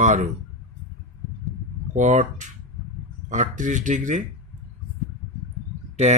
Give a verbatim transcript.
বারো, কট আটত্রিশ ডিগ্রি,